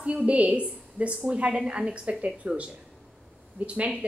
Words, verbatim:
Few days, the school had an unexpected closure, which meant